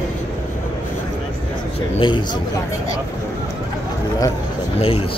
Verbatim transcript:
It's amazing. Look at that. It's amazing.